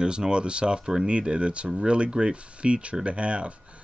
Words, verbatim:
There's no other software needed. It's a really great feature to have.